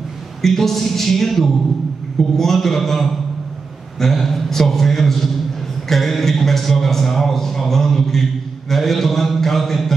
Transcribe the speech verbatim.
E estou sentindo o quanto ela está, né, sofrendo, querendo que comece logo as aulas, falando que, né, eu estou lá em casa tentando.